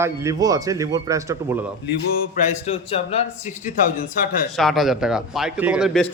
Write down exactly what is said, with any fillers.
Livo আছে, লিভোর প্রাইসটা একটু বলে দাও। লিভো প্রাইসটা হচ্ছে আপনার ষাট হাজার ষাট হাজার টাকা। বাইকটা তোমাদের বেশ